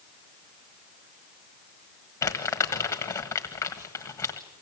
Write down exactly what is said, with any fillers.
(no speech)